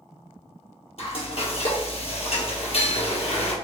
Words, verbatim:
(no speech)